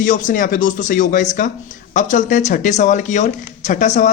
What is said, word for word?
ये ऑप्शन यहाँ पे दोस्तों सही होगा इसका। अब चलते हैं छठे सवाल की ओर। छठा सवाल